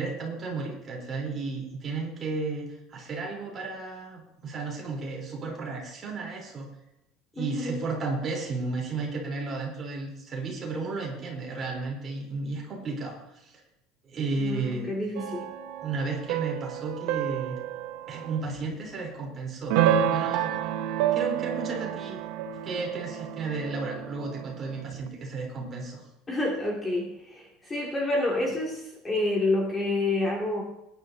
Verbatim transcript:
está a punto de morir, ¿cachai? Y, y tienen que hacer algo para, o sea, no sé, como que su cuerpo reacciona a eso y se Ujú. portan pésimo. Encima hay que tenerlo adentro del servicio, pero uno lo entiende realmente y, y es complicado. No, qué Eh, difícil. una vez que me pasó que un paciente se descompensó. Bueno, quiero, quiero escucharte a ti. ¿Qué, qué necesidades tienes de laboral? Luego te cuento de mi paciente que se descompensó. Ok. Sí, pues bueno, eso es eh, lo que hago